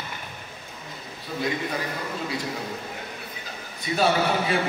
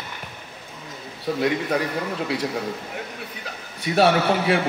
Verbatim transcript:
Sir मेरी भी तारीफ करो ना जो पीछे कर रहे हो। सीधा अनुपम के